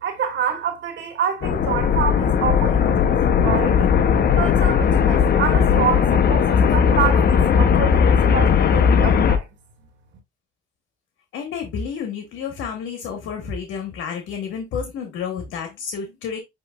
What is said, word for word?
At the end of the day, I think joint families offer emotional security, cultural richness, and a strong support system that feels comforting especially during tough times. And I believe nuclear families offer freedom, clarity, and even personal growth that suit today